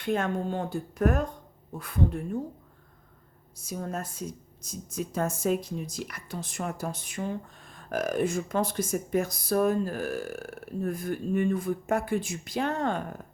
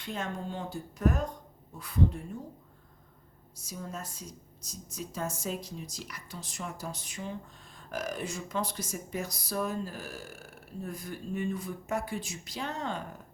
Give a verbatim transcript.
crée un moment de peur au fond de nous, si on a ces petites étincelles qui nous disent « attention, attention », euh, je pense que cette personne euh, ne, veut, ne nous veut pas que du bien.